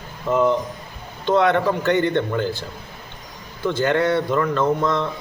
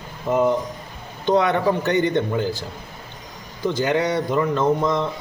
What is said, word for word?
તો આ રકમ કઈ રીતે મળે છે? તો જ્યારે ધોરણ નવમાં